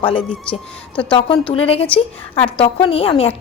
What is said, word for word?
কপালে দিচ্ছে। তো তখন তুলে রেখেছি, আর তখনই আমি একটা